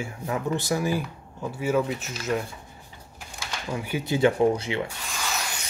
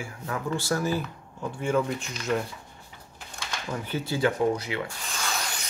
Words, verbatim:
nabrúsený od výroby, čiže len chytiť a používať.